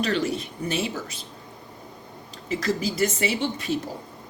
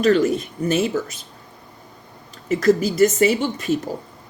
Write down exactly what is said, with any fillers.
elderly neighbors. It could be disabled people.